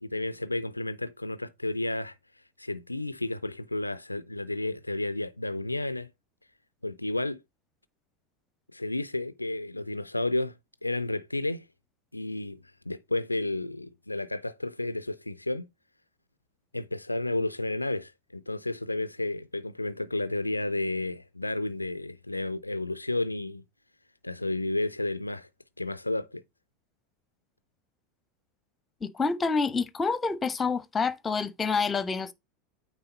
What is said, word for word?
y también se puede complementar con otras teorías científicas, por ejemplo la, la teoría, teoría darwiniana, porque igual se dice que los dinosaurios eran reptiles y después del, de la catástrofe de su extinción empezaron a evolucionar en aves. Entonces eso también se puede complementar con la teoría de Darwin de la evolución y la sobrevivencia del más que más se adapte. Y cuéntame, ¿y cómo te empezó a gustar todo el tema de los dinosaurios?